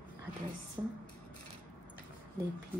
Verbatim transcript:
adesso le